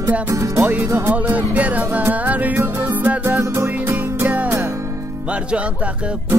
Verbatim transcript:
Oyni olib beraman yulduzlardan bo'yningga marjon taqib